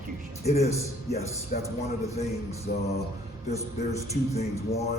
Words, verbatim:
It is, yes. That's one of the things. Uh, there's there's two things. One,